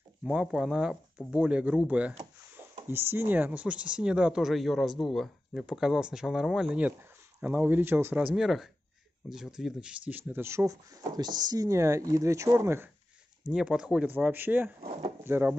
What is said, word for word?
мапа, она более грубая. И синяя, ну слушайте, синяя, да, тоже ее раздуло. Мне показалось сначала нормально. Нет, она увеличилась в размерах. Вот здесь вот видно частично этот шов. То есть синяя и две черных не подходят вообще для работы.